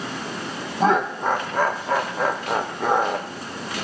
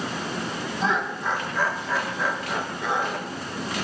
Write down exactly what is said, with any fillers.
(no speech)